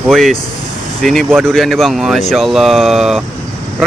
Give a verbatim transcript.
Wih, sini buah durian nih bang, masya Allah.